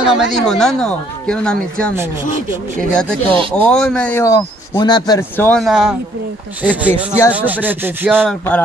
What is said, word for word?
No me dijo, Nano, quiero una misión, me dijo. Que fíjate que hoy me dijo una persona especial, súper especial para